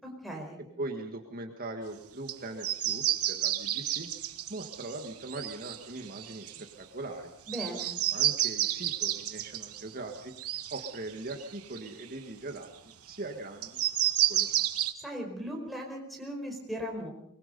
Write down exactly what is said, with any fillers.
Okay. E poi il documentario Blue Planet Blue della B B C mostra la vita marina con immagini spettacolari. Bene. Anche il sito di National Geographic offre degli articoli e dei video adatti sia a grandi che piccoli. Sai, Blue Planet due mi ispira mo